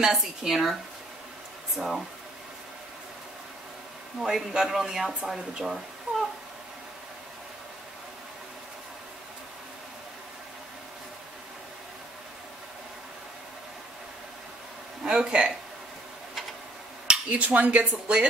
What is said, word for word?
messy canner. So, oh, I even got it on the outside of the jar. Oh. Okay. Each one gets a lid.